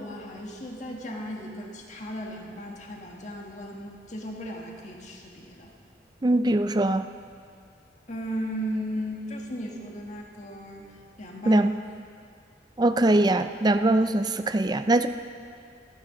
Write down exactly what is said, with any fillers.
还是再加一个其他的凉拌菜吧，这样如果他们接受不了，还可以吃别的。嗯，比如说嗯，就是你说的那个凉拌。凉，哦，可以呀，凉拌莴笋丝可以呀，那就